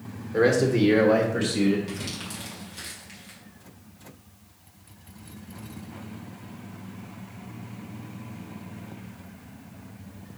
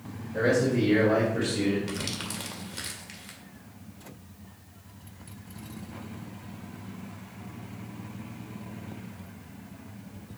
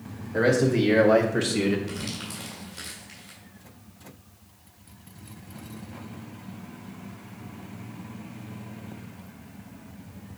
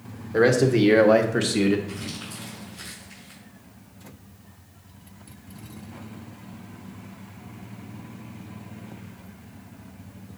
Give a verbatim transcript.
The rest of the year, life pursued it.